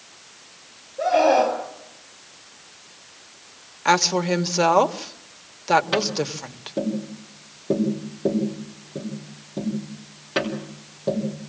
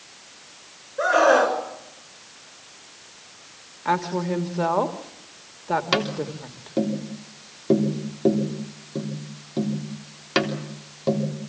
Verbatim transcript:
As for himself, that was different.